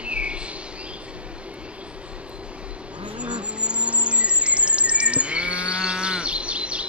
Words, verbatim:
(no speech)